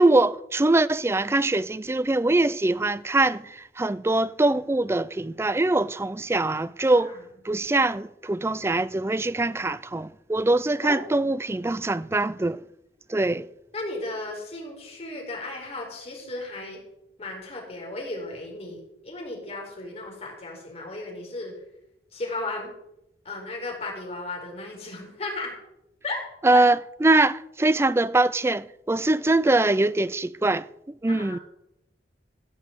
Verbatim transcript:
我除了喜欢看血腥纪录片，我也喜欢看很多动物的频道，因为我从小啊就不像普通小孩子会去看卡通，我都是看动物频道长大的。对，那你的兴趣跟爱好其实还蛮特别，我以为你因为你比较属于那种撒娇型嘛，我以为你是喜欢玩呃那个芭比娃娃的那一种。呃，那非常的抱歉，我是真的有点奇怪。嗯。